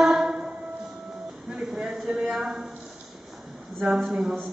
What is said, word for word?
Milí priatelia, vzácni hostia.